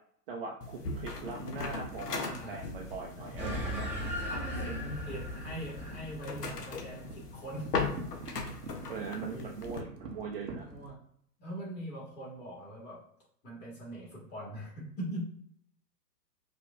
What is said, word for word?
จังหวะคุกคลิกล้ำหน้าของแรงบ่อยๆหน่อยทำเป็นเก็บให้ให้ไว้ไว้แอนจิตคนเพราะฉะนั้นมันมันมั่วมันมั่วเยอะนะแล้วมันมีบางคนบอกว่าแบบมันเป็นเสน่ห์ฟุตบอล